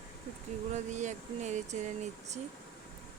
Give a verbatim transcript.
শুটকিগুলো দিয়ে একটু নেড়ে চেড়ে নিচ্ছি।